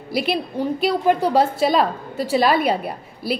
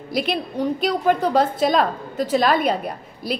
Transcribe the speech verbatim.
लेकिन उनके ऊपर तो बस चला तो चला लिया गया, लेकिन